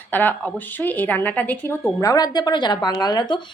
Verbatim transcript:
তারা অবশ্যই এই রান্নাটা দেখে নাও। তোমরাও রাঁধতে পারো, যারা বাঙালরা তো